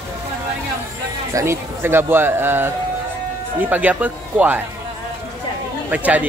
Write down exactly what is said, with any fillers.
Saat ni tengah buat uh, ni pagi apa? Kuah. Pecah dia.